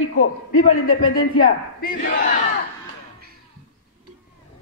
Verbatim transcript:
México. ¡Viva la independencia! ¡Viva!